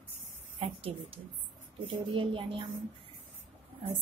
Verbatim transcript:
Activities. Tutorial यानी हम